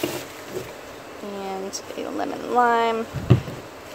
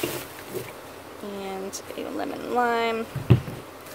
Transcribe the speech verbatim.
and a lemon lime.